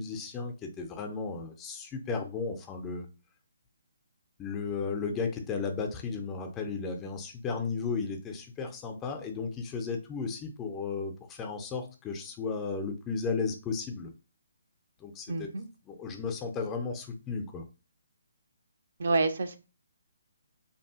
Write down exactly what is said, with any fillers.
musicien qui était vraiment, heu, super bon. Enfin le le, heu, le gars qui était à la batterie, je me rappelle, il avait un super niveau, il était super sympa et donc il faisait tout aussi pour, heu, pour faire en sorte que je sois le plus à l'aise possible. Donc Mmh c'était mh. bon, je me sentais vraiment soutenu, quoi. Ouais, ça c'est